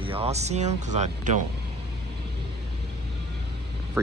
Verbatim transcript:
Y'all see him? Cause I don't.